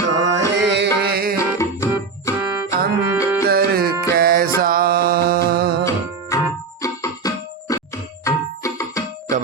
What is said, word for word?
हाय अंतर कैसा।